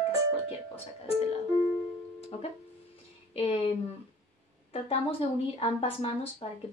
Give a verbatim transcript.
casi cualquier cosa acá de este lado. ¿Ok? Eh, tratamos de unir ambas manos para que